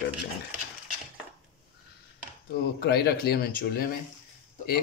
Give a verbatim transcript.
कर लेंगे। तो कढ़ाई रख लिया मैंने चूल्हे में।